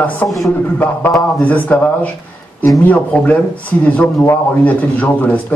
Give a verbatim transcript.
La sanction le plus barbare des esclavages est mise en problème si les hommes noirs ont une intelligence de l'espèce.